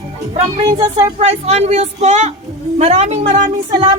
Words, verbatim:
From Princess Surprise on Wheels po. Maraming maraming salamat.